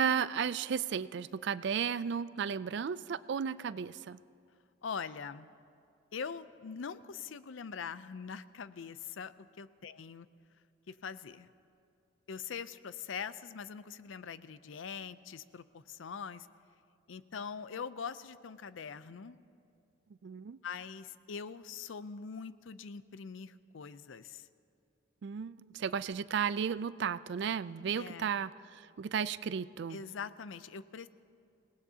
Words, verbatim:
Ah, as receitas no caderno, na lembrança ou na cabeça? Olha, eu não consigo lembrar na cabeça o que eu tenho que fazer. Eu sei os processos, mas eu não consigo lembrar ingredientes, proporções. Então, eu gosto de ter um caderno, Uhum. mas eu sou muito de imprimir coisas. Hum, você gosta de estar ali no tato, né, ver o que É, tá o que tá escrito. exatamente. Eu